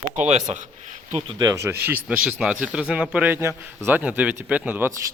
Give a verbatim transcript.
По колесах тут іде вже шість на шістнадцять резина передня, задня дев'ять і п'ять на двадцять чотири.